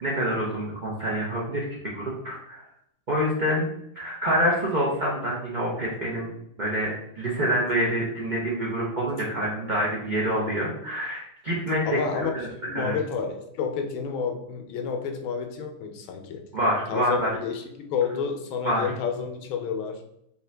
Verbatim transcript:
Ne kadar uzun bir konser yapabilir ki bir grup? O yüzden kararsız olsam da yine Opeth benim böyle liseden beri dinlediğim bir grup olunca kalbimde ayrı bir yeri oluyor. Ama Gitmekle ama bir evet, muhabbet var. Eski Opeth yeni muhab- yeni Opeth muhabbeti yok muydu sanki? var, var, Tarzlarında bir var, değişiklik oldu. Sonra yeni var. tarzlarını çalıyorlar.